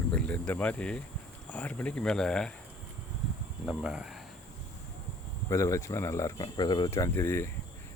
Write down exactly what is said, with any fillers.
இந்த மாதிரி ஆறு மணிக்கு மேலே நம்ம விதை விதைச்சோம்னா நல்லாயிருக்கும். விதை விதைச்சாலும் சரி,